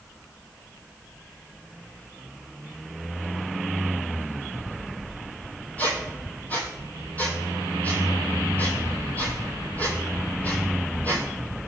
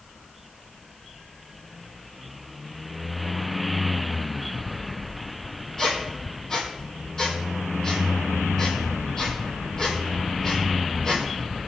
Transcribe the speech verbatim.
(no speech)